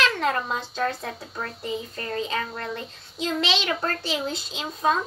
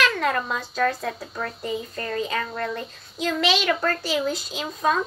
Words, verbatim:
I'm not a monster, said the birthday fairy angrily. You made a birthday wish in front